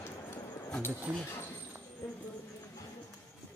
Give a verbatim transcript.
Ada sini.